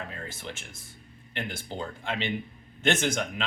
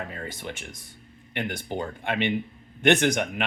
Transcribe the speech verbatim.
primary switches in this board. I mean, this is a